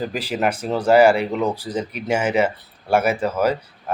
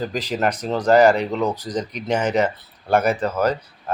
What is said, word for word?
বেশি নার্সিংও যায় আর এইগুলো অক্সিজেন কিডনি হাইরা লাগাইতে হয়।